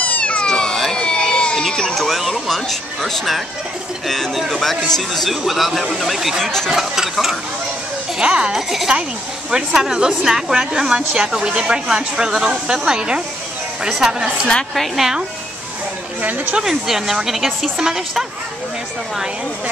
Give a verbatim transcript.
It's dry, and you can enjoy a little lunch or a snack, and then go back and see the zoo without having to make a huge trip out to the car. Yeah, that's exciting. We're just having a little snack. We're not doing lunch yet, but we did break lunch for a little bit later. We're just having a snack right now here in the children's zoo, and then we're going to go see some other stuff. And here's the lions.